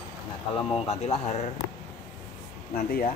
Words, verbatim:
Nah kalau mau ganti lahar nanti ya